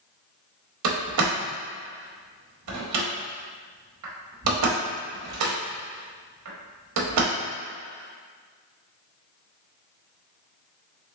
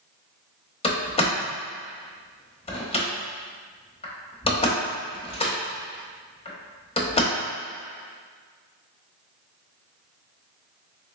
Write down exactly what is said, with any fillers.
(no speech)